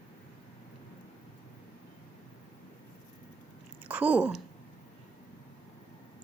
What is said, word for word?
Cool.